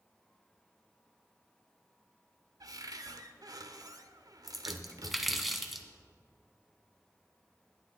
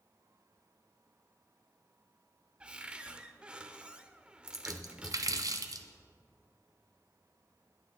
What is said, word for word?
(no speech)